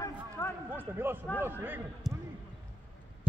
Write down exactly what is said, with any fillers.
Pušta, Milošu, Milošu, igru.